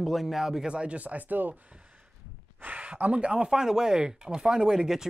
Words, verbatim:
now because I just, I still, I'm gonna, I'm gonna find a way. I'm gonna find a way to get you